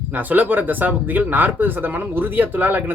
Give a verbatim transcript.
நான் சொல்ல போகிற தசாபுக்திகள் நாற்பது சதமானம் உறுதியாக துலா லக்னத்தில்